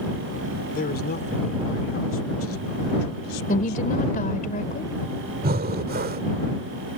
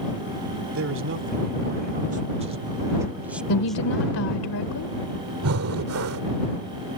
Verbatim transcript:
There is nothing in my house which is not. Then he did not die directly?